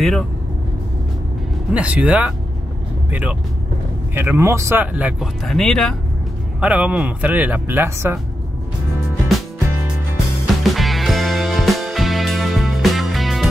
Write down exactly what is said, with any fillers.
Una ciudad, pero hermosa, la costanera. Ahora vamos a mostrarle la plaza.